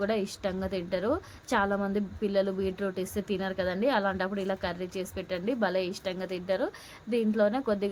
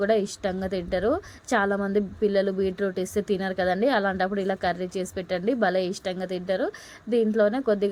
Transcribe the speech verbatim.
కూడా ఇష్టంగా తింటారు. చాలామంది పిల్లలు బీట్రూట్ ఇస్తే తినరు కదండి, అలాంటప్పుడు ఇలా కర్రీ చేసి పెట్టండి, భలే ఇష్టంగా తింటారు. దీంట్లోనే కొద్దిగా